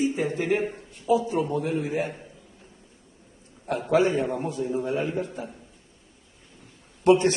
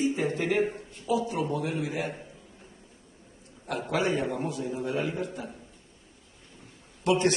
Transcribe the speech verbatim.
Necesita tener otro modelo ideal, al cual le llamamos reino de la libertad. Porque